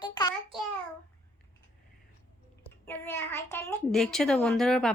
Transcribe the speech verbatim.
দেখছো তো বন্ধুরা।